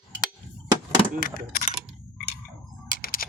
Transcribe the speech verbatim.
Good.